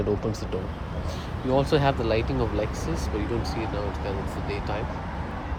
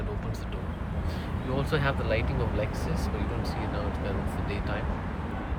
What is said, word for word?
It opens the door. You also have the lighting of Lexus, but you don't see it now because it's the daytime.